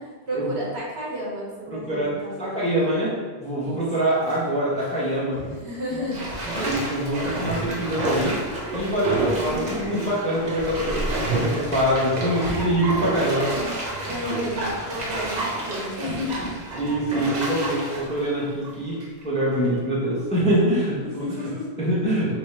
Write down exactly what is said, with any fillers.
Procura Takayama, você vai ver Procura Takayama. Takayama, né? Vou, vou Isso. procurar agora, Takayama. Eu vou continuar pesquisando aí. A gente pode falar muito bacana porque elas preparam. Então, muito incrível pra caramba. Isso, eu tô olhando aqui, que lugar bonito, meu Deus.